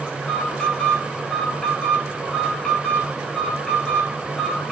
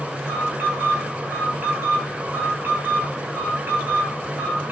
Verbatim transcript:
(no speech)